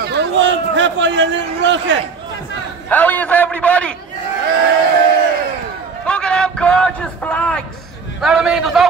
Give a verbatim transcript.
Go on, Pepper, you little rocket! How is everybody? Look at them gorgeous flags! You know what I mean? There's no